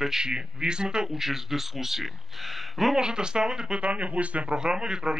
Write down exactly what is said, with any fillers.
глядачі візьмете участь в дискусії. Ви можете ставити питання гостям програми, відправляти